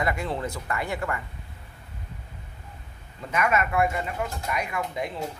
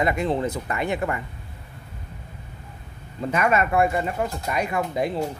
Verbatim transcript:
Đây là cái nguồn này sụt tải nha các bạn. Mình tháo ra coi coi nó có sụt tải không để nguồn